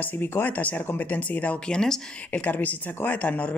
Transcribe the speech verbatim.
zibikoa eta zehar kompetentziei dagokionez elkarbizitzakoa eta norbere